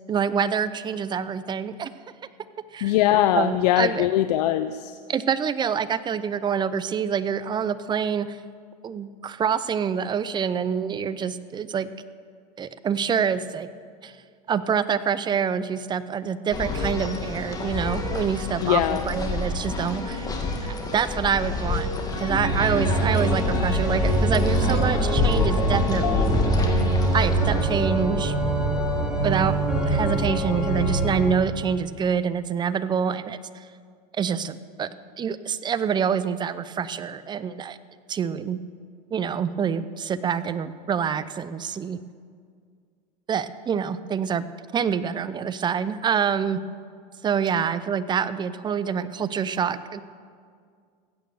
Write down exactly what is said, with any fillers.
like, weather changes everything. Yeah, Um, yeah, it really does. especially if you're like I feel like if you're going overseas, like, you're on the plane crossing the ocean and you're just it's like, eh, I'm sure it's like a breath of fresh air once you step a d different kind of air, you know, when you step off the Yeah. plane and it's just, um that's what I would want, 'cause I I always I always like refreshing, like, 'cause I've moved so much, change is definitely I accept change without hesitation 'cause I just I know that change is good and it's inevitable and it's it's just a uh, you s everybody always needs that refresher and, uh, to, you know, really sit back and relax and see that, you know, things are can be better on the other side. Um, so, yeah, I feel like that would be a totally different culture shock.